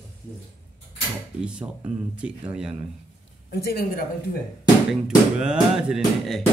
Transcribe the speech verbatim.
Kok iso encik kalian? Encik yang berapa dua? Ping dua jadi nih eh